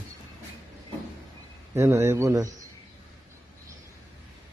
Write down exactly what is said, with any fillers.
Ayan na, ayun na.